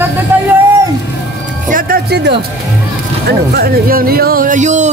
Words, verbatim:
Shout out tayo! Shout out sino? Ano pa? Yun, yun, ayun!